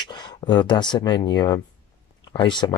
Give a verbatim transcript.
De asemenea, aici se mai